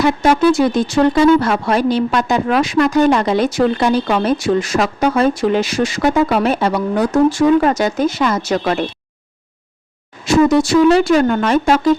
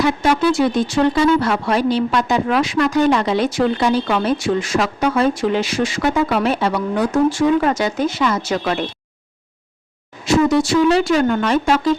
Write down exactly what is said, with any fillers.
অর্থাৎ ত্বকে যদি চুলকানি ভাব হয় নিম পাতার রস মাথায় লাগালে চুলকানি কমে, চুল শক্ত হয়, চুলের শুষ্কতা কমে এবং নতুন চুল গজাতে সাহায্য করে। শুধু চুলের জন্য নয়, ত্বকের